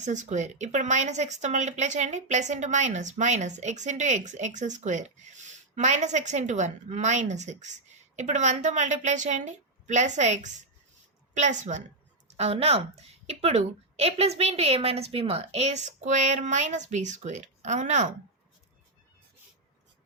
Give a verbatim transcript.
Square. ఇప్పుడు minus ఎక్స్తో multiply చేయండి. Plus into minus minus X into X X square minus X into one minus X. ఇప్పుడు వన్తో multiply చేయండి. Plus X plus one. అవునా? ఇప్పుడు ఏ plus B into ఏ minus B మా ఏ square minus B square. అవునా?